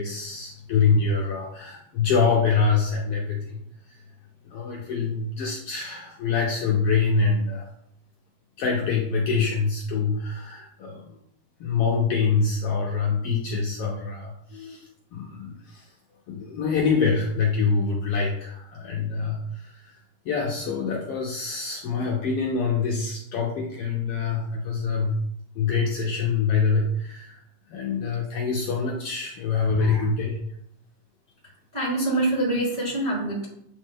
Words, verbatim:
during your uh, job eras and everything. You know, it will just relax your brain and uh, try to take vacations to uh, mountains or uh, beaches or uh, anywhere that you would like. And uh, yeah, so that was my opinion on this topic, and uh, it was a great session, by the way. And uh, thank you so much. You have a very good day. Thank you so much for the great session. Have a good